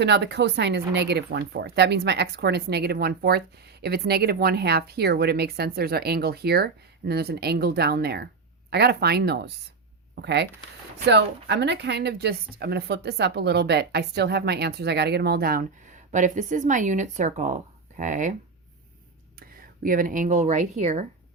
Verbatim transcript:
So now the cosine is negative one-fourth. That means my x-coordinate is negative one-fourth. If it's negative one-half here, would it make sense there's an angle here, and then there's an angle down there? I got to find those, okay? So I'm going to kind of just, I'm going to flip this up a little bit. I still have my answers. I got to get them all down. But if this is my unit circle, okay, we have an angle right here.